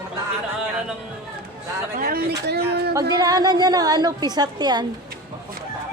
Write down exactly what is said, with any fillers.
Dinaanan ng... Pag dinaanan niya ng ano, pisat yan.